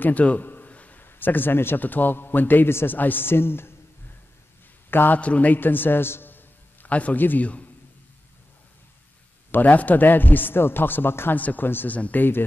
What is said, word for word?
Into Second Samuel chapter twelve, when David says, I sinned, God through Nathan says, I forgive you. But after that, he still talks about consequences, and David